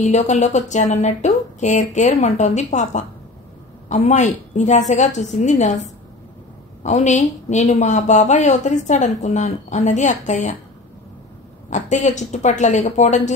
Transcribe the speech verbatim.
ఈ లోకంలోకి వచ్చానన్నట్టు care care మంటోంది పాప. అమ్మాయి నిరాశగా చూసింది నర్స్. అవునే, నేను మా బాబాయ్ అవతరిస్తాడనుకున్నాను అన్నది అక్కయ్య. అత్తయ్య చుట్టుపట్ల లేకపోవడం